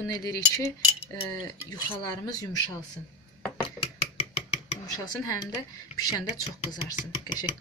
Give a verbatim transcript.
Bunu edirik ki, e, yuxalarımız yumşalsın. Yumşalsın, həm də pişəndə çox qızarsın. Qəşəng